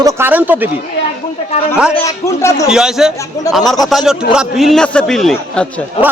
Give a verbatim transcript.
তো কারেন্ট তো দিবি আমার কথা হলো ওরা বিল নেছে বিল নেই আচ্ছা ওরা